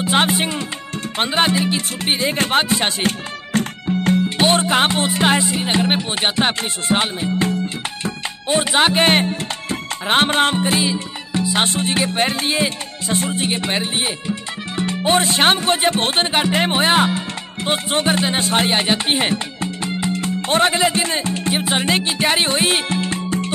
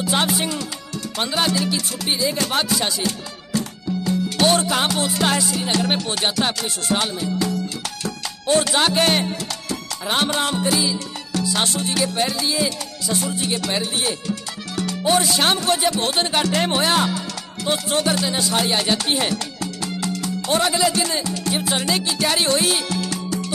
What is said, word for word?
चाप सिंह पंद्रह दिन की छुट्टी लेकर बादशाह से और कहां पहुंचता है, श्रीनगर में पहुंच जाता है अपनी ससुराल में। और जाके राम राम करी, सासू जी के पैर लिए, ससुर जी के पैर लिए। और शाम को जब भोजन का टाइम होया तो चौगर से न साड़ी आ जाती है। और अगले दिन जब चलने की तैयारी हुई